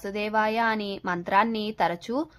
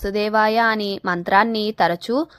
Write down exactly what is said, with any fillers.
వాసుదేవాయ అనే మంత్రాన్ని తరచూ